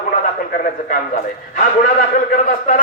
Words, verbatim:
गुन्हा दाखल करण्याचं काम झालंय. हा गुन्हा दाखल करत असताना